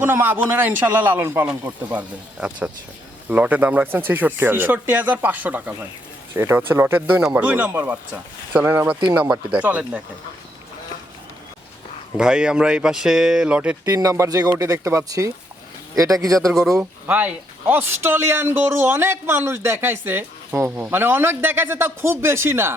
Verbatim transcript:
কোনো মা বোনেরা ইনশাআল্লাহ লালন পালন করতে পারবে। আচ্ছা আচ্ছা, লটের দাম রাখছেন ছেষট্টি হাজার ছেষট্টি হাজার পাঁচশো টাকা ভাই। এটা হচ্ছে লটের দুই নম্বর দুই নম্বর বাচ্চা। চলেন আমরা তিন নাম্বারটি দেখি। চলেন দেখেন ভাই, আমরা এই পাশে লটের তিন নাম্বার যে গরুটি দেখতে পাচ্ছি, এটা কি জাতের গরু ভাই? অস্ট্রেলিয়ান গরু। অনেক মানুষ দেখাইছে, মানে অনেক দেখাইছে, তা খুব বেশি না।